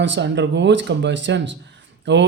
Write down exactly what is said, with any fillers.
undergoes combustions.